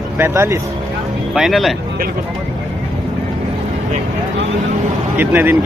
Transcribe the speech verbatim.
पैंतालीस फाइनल है बिल्कुल। कितने दिन